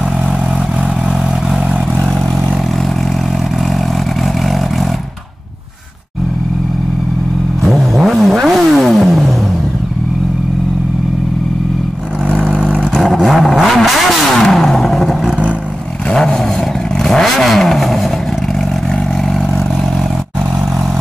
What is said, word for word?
(no speech)